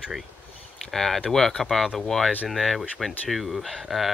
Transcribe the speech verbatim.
Uh, there were a couple other wires in there which went to uh,